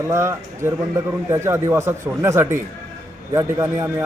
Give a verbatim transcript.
त्याला जेरबंद करून त्याच्या अधिवासात सोडण्यासाठी या ठिकाणी आम्ही